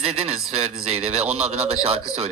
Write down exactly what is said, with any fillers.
dediniz Ferdi Zeyde ve onun adına da şarkı söylediniz.